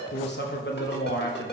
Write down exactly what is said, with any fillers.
You will suffer but little more after